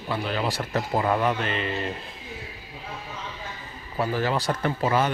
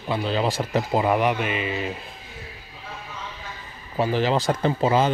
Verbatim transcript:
Cuando ya va a ser temporada de... Cuando ya va a ser temporada